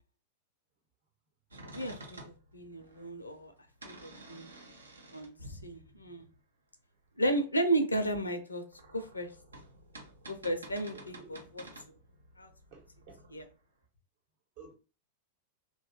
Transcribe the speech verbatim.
Are you afraid of being alone, or afraid of being um, seen? Hmm. Let me let me gather my thoughts. Go first. Go first. Let me think of what to how to put it here.